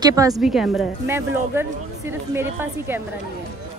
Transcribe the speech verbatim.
के पास भी कैमरा है। मैं ब्लॉगर, सिर्फ मेरे पास ही कैमरा नहीं है।